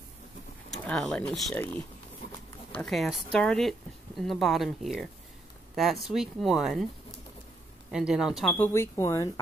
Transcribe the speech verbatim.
Uh, let me show you. Okay, I started in the bottom here. That's week one. And then on top of week one,